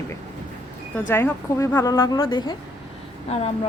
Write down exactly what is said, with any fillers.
তো যাই হোক, খুবই ভালো লাগলো দেখে। আর আমরা